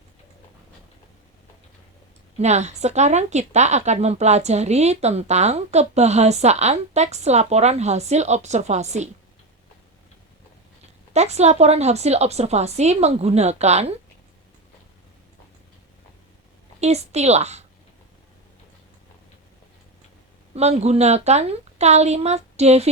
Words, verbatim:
Nah, sekarang kita akan mempelajari tentang kebahasaan teks laporan hasil observasi. Teks laporan hasil observasi menggunakan istilah, menggunakan kalimat definisi,